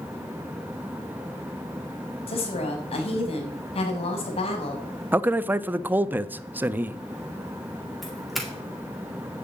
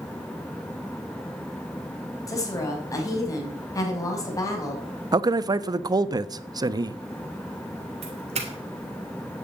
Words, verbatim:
Sisera, a heathen, having lost a battle. How can I fight for the coal pits? Said he.